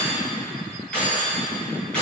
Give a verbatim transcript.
(no speech)